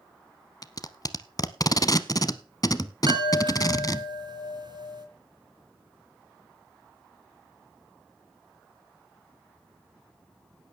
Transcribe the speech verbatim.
(no speech)